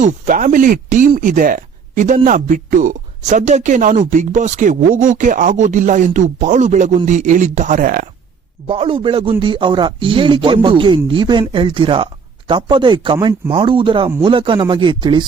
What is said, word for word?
Family team ಇದೆ. ಇದನ್ನ ಬಿಟ್ಟು ಸದ್ಯಕ್ಕೆ ನಾನು ಬಿಗ್ ಬಾಸ್ಗೆ ಹೋಗೋಕೆ ಆಗೋದಿಲ್ಲ ಎಂದು ಬಾಳು ಬೆಳಗುಂದಿ ಹೇಳಿದ್ದಾರೆ. ಬಾಳು ಬೆಳಗುಂದಿ ಅವರ ಈ ಹೇಳಿಕೆ ಬಗ್ಗೆ ನೀವೇನ್ ಹೇಳ್ತೀರಾ? ತಪ್ಪದೆ ಕಮೆಂಟ್ ಮಾಡುವುದರ ಮೂಲಕ ನಮಗೆ ತಿಳಿಸಿ.